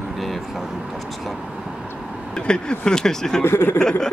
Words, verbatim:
Ингээд явлаа орчлоо. Тэр нэг шиг.